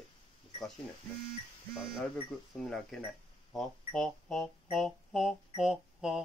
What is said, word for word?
難しいのよね。だからなるべくそんなに開けない。ははははははは